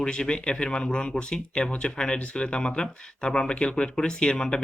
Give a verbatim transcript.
হিসেবে এফ এর মান গ্রহণ করছি। এফ হচ্ছে ফাইনাইট স্কেলের তাপমাত্রা, তারপর আমরা ক্যালকুলেট করে সি এর মানটা